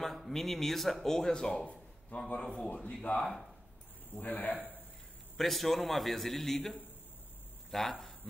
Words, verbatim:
minimiza ou resolve. Então agora eu vou ligar o relé, pressiono uma vez, ele liga, tá?